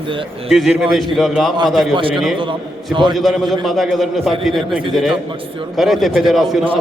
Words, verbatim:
yüz yirmi beş kilogram madalya töreni sporcularımızın madalyalarını takdim etmek üzere Karate Federasyonu